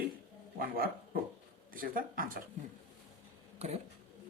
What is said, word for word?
one over rho. This is the answer. Hmm. Correct.